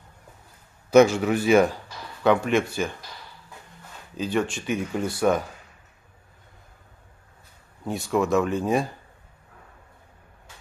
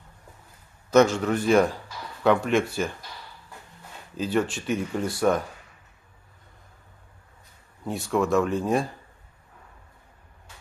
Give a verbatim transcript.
Также, друзья, в комплекте идет четыре колеса низкого давления.